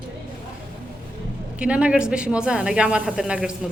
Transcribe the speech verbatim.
কিনা নাগেটস বেশি মজা নাকি আমার হাতের নাগেটস মজা?